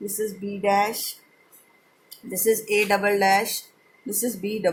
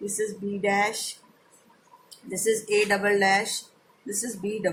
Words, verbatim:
this is B dash, this is A double dash, this is B double